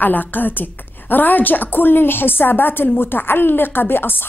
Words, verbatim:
علاقاتك، راجع كل الحسابات المتعلقة بأصحابك